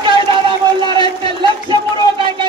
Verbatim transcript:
काय दादा बोलणार आहेत ते लक्षपूर्वक